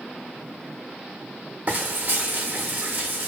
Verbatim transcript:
(no speech)